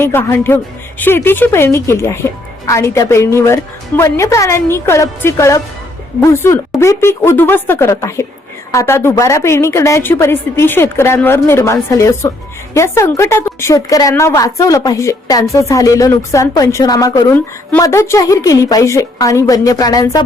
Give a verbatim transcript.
गहाण ठेवून शेतीची पेरणी केली आहे आणि त्या पेरणीवर वन्य प्राण्यांनी कळपची कळप घुसून उभे पीक उद्ध्वस्त करत आहे। आता दुबारा पेरणी करण्याची परिस्थिती शेतकऱ्यांवर निर्माण झाली असून या संकटातून शेतकऱ्यांना वाचवलं पाहिजे। त्यांचं झालेलं नुकसान पंचनामा करून मदत जाहीर केली पाहिजे आणि वन्य प्राण्यांचा